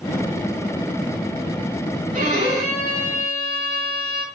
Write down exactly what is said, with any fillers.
(no speech)